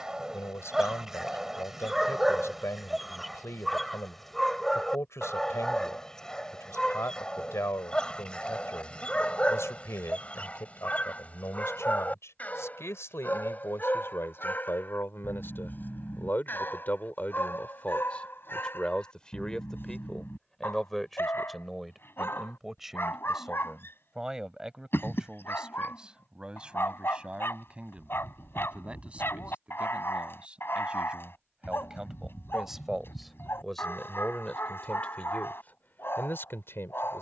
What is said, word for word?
When it was found that, while Dunkirk was abandoned on the plea of economy, the fortress of Tangier, which was part of the dower of King Catherine, was repaired and kept up at an enormous charge. Scarcely any voice was raised in favour of a minister loaded with the double odium of faults which roused the fury of the people, and of virtues which annoyed and importuned the sovereign. The cry of agricultural distress rose from every shire in the kingdom, and for that distress the government was, as usual, held accountable. His faults was an inordinate contempt for youth, and this contempt was